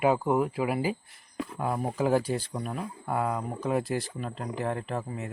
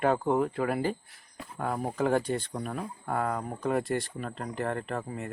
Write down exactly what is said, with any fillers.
అరిటాకు చూడండి ముక్కలుగా చేసుకున్నాను. ఆ ముక్కలుగా చేసుకున్నటువంటి అరిటాకు మీద